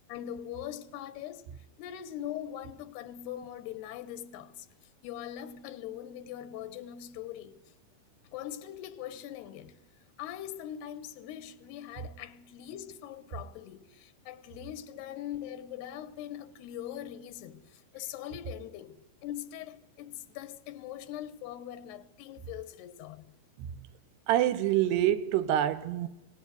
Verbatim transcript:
And the worst part is, there is no one to confirm or deny these thoughts. You are left alone with your version of story, constantly questioning it. I sometimes wish we had at least found properly. At least then there would have been a clear reason, a solid ending. Instead, it's this emotional fog where nothing feels resolved. I relate to that